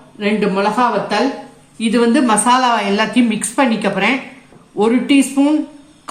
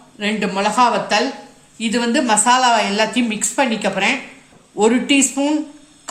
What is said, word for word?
ரெண்டு மிளகா வத்தல். இது வந்து மசாலா எல்லாத்தையும் மிக்ஸ் பண்ணிக்க போறேன். ஒரு டீஸ்பூன்